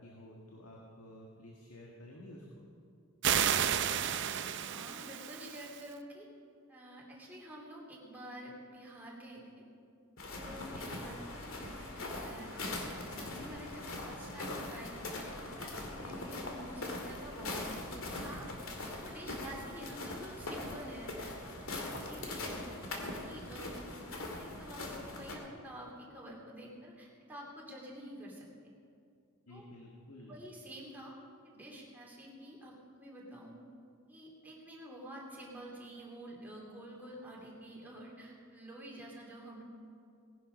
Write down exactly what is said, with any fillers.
हो तो आप प्लीज़ शेयर करेंगी उसको? हाँ, बिल्कुल शेयर करूँगी। अ, एक्चुअली हम लोग एक बार बिहार गए थे, तो बिहार में अ, ये हमारा जो फर्स्ट टाइम ट्राई था, एक्चुअली मोमोज़ वगैरह का बहुत टेस्टी था। वो डिश ऐसी है ना, बिल्कुल सिंपल है, ईज़ी है। कि अ, लाइक हम लोग वही अमिताभ की खबर को देखकर किताब को जज नहीं कर सकते। जी, तो बिल्कुल। वही सेम था कि डिश ऐसी थी, आपको मैं बताऊँ कि देखने में बहुत सिंपल सी, वो अ, गोल-गोल आटे की अ, लोई जैसा जो हम